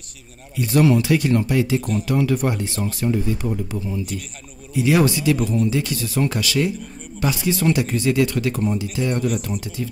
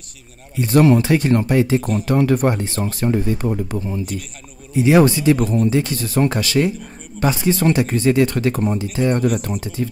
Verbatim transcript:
Ils ont montré qu'ils n'ont pas été contents de voir les sanctions levées pour le Burundi. Il y a aussi des Burundais qui se sont cachés parce qu'ils sont accusés d'être des commanditaires de la tentative